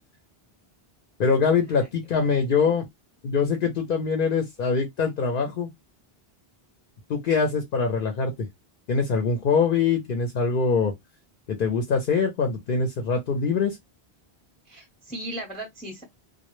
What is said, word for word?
Pero Gaby, platícame, yo, yo sé que tú también eres adicta al trabajo. ¿Tú qué haces para relajarte? ¿Tienes algún hobby? ¿Tienes algo que te gusta hacer cuando tienes ratos libres? Sí, la verdad sí.